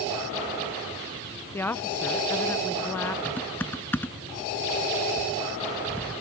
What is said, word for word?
The officer, evidently collapsed.